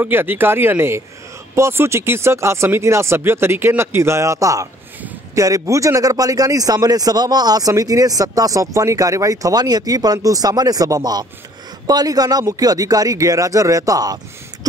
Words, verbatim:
આરોગ્ય અધિકારી અને પશુ ચિકિત્સક આ સમિતિના સભ્ય તરીકે નક્કી થયા હતા। ત્યારે ભુજ નગરપાલિકાની સામાન્ય સભામાં આ સમિતિને સત્તા સોંપવાની કાર્યવાહી થવાની હતી, પરંતુ સામાન્ય સભામાં પાલિકાના મુખ્ય અધિકારી ગેરહાજર રહેતા